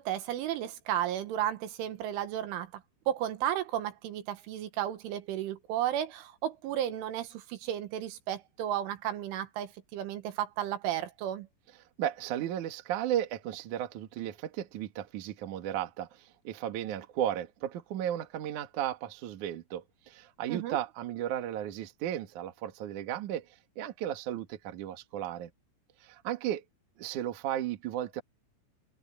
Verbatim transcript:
te salire le scale durante sempre la giornata può contare come attività fisica utile per il cuore oppure non è sufficiente rispetto a una camminata effettivamente fatta all'aperto? Beh, salire le scale è considerato a tutti gli effetti attività fisica moderata e fa bene al cuore, proprio come una camminata a passo svelto. Mh-mh. Aiuta a migliorare la resistenza, la forza delle gambe e anche la salute cardiovascolare. Anche se lo fai più volte